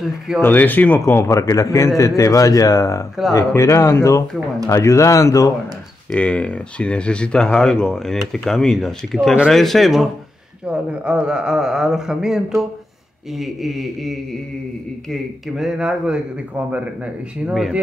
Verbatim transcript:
Lo decimos como para que la gente te vaya claro, esperando, qué, qué bueno, ayudando, bueno eh, si necesitas algo en este camino. Así que no, te agradecemos. Sí, yo, yo al, al, al alojamiento y, y, y, y que, que me den algo de, de comer. Y si no